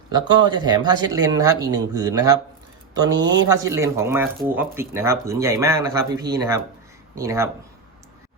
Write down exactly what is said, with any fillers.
แล้วก็จะแถมผ้าเช็ดเลนนะครับอีกหนึ่งผืนนะครับตัวนี้ผ้าเช็ดเลนของมาคูออปติกนะครับผืนใหญ่มากนะครับพี่ๆนะครับนี่นะครับ